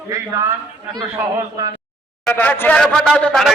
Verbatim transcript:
এই দান এত সহজ দান।